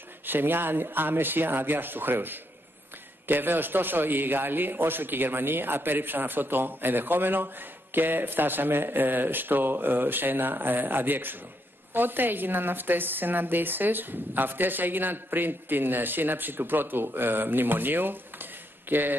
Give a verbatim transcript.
σε μια άμεση αναδιάρθρωση του χρέους. Και βέβαιως τόσο οι Γάλλοι όσο και οι Γερμανοί απέρριψαν αυτό το ενδεχόμενο και φτάσαμε ε, στο, ε, σε ένα ε, αδιέξοδο. Πότε έγιναν αυτές οι συναντήσεις? Αυτές έγιναν πριν την σύναψη του πρώτου ε, μνημονίου και